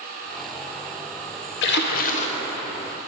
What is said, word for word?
(no speech)